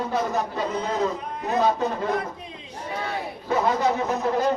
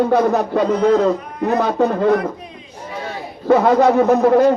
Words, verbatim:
ಈ ಮಾತನ್ನು ಹೇಳಿದ್ರು. ಸೊ ಹಾಗಾಗಿ ಬಂಧುಗಳೇ,